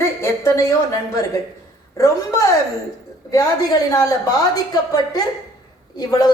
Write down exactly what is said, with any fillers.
எத்தனையோ நண்பர்கள் ரொம்ப வியாதிகளினால பாதிக்கப்பட்டு இவ்வளவு